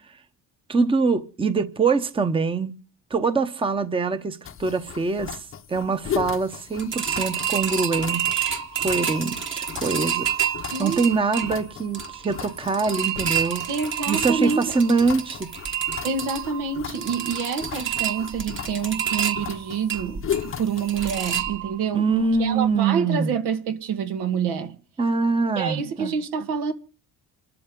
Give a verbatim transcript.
Tudo, e depois também, toda a fala dela que a escritora fez é uma fala cem por cento congruente, coerente, coesa. Não tem nada que, que retocar ali, entendeu? Isso eu achei Exatamente. fascinante. Exatamente. E, e essa é a diferença de ter um filme dirigido por uma mulher, entendeu? Porque ela vai trazer Hum, a perspectiva de uma mulher. E é ah, isso que a tá. gente está falando.